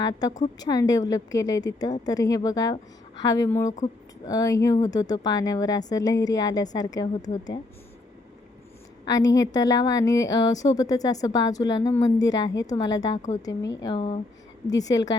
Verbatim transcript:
आता खूप छान डेव्हलप केलं आहे तिथं. तर हे बघा, हवेमुळं खूप हे होत होतं, पाण्यावर असं लहरी आल्यासारख्या होत होत्या. आणि हे तलाव आणि सोबतच असं बाजूला ना मंदिर आहे, तुम्हाला दाखवते मी, दिसेल का